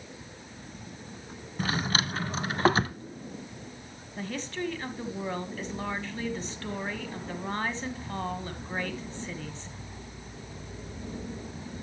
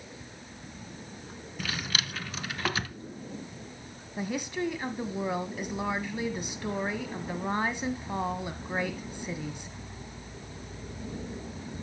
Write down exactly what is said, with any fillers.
The history of the world is largely the story of the rise and fall of great cities.